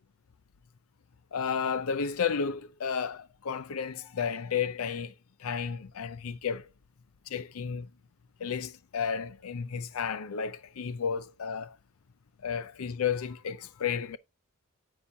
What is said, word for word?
Uh, the visitor looked uh, confidence the entire ti- time, and he kept checking a list and in his hand like he was a, a physiologic experiment.